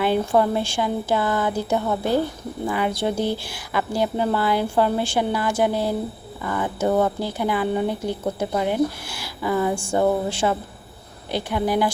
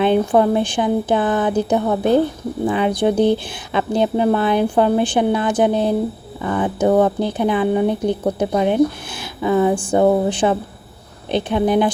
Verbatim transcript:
ইনফরমেশানটা দিতে হবে। আর যদি আপনি আপনার মা ইনফরমেশান না জানেন তো আপনি এখানে আননোনে ক্লিক করতে পারেন। সো সব এখানে